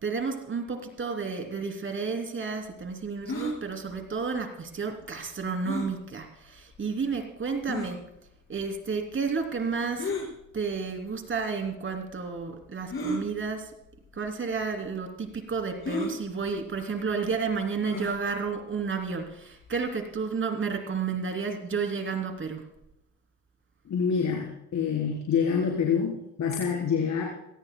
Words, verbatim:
tenemos un poquito de, de diferencias y también similitudes, pero sobre todo en la cuestión gastronómica. Y dime, cuéntame, este, ¿qué es lo que más te gusta en cuanto a las comidas? ¿Cuál sería lo típico de Perú si voy, por ejemplo, el día de mañana yo agarro un avión? ¿Qué es lo que tú no me recomendarías yo llegando a Perú? Mira, eh, llegando a Perú vas a llegar